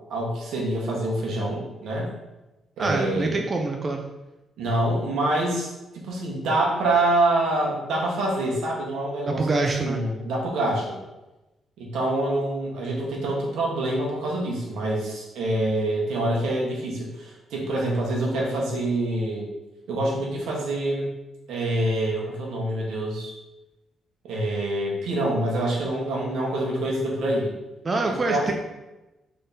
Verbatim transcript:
ao que seria fazer o feijão, né? Ah, é, nem tem como, né? Claro. Não, mas, tipo assim, dá pra, dá pra fazer, sabe? Não é um Dá pro negócio gasto, né? assim, dá pro gasto. Então, eu não- a gente não tem tanto problema por causa disso, mas é, tem hora que é difícil. Tipo, por exemplo, às vezes eu quero fazer. Eu gosto muito de fazer. É, como é que é o nome, meu Deus? É, pirão, mas eu acho que não, não é uma coisa muito conhecida por aí. Não, eu Tipo, conheço. Tem,